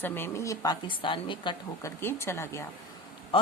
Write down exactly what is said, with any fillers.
समय में ये पाकिस्तान में कट होकर के चला गया।